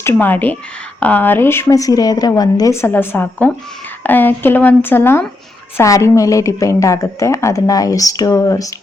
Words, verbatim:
Waste ಮಾಡಿ. ರೇಷ್ಮೆ ಸೀರೆ ಆದರೆ ಒಂದೇ ಸಲ ಸಾಕು. ಕೆಲವೊಂದು ಸಲ ಸ್ಯಾರಿ ಮೇಲೆ ಡಿಪೆಂಡ್ ಆಗುತ್ತೆ ಅದನ್ನು ಎಷ್ಟು